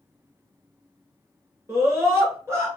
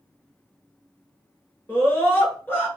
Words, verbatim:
(no speech)